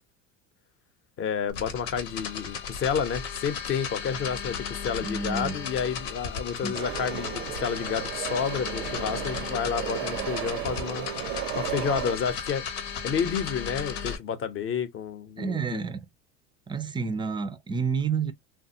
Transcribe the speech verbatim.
É, bota uma carne de, de costela, né? Sempre tem, qualquer churrasco vai ter costela de gado. E aí, a, muitas vezes, a carne de costela de gado que sobra do churrasco, a gente vai lá, bota no feijão e faz uma, uma feijoada. Mas eu acho que é, é meio livre, né? O peixe bota bacon. É, assim, na, em Minas.